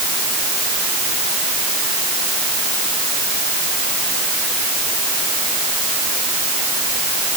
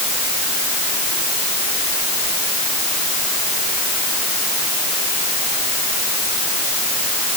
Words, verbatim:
(no speech)